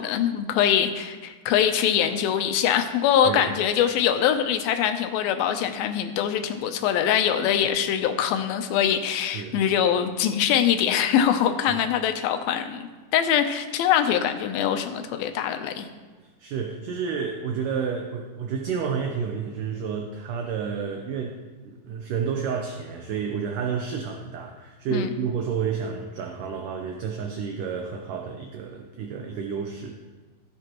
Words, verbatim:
嗯，可以可以去研究一下。不过我感觉就是有的理财产品或者保险产品都是挺不错的，但有的也是有坑的，所以嗯就谨慎一点，然后看看它的条款什么的。但是听上去感觉没有什么特别大的雷。是，就是我觉得我我觉得金融行业挺有意思，就是说它的因为人都需要钱，所以我觉得它的市场很大。所以如嗯。果说我也想转行的话，我觉得这算是一个很好的一个一个一个优势。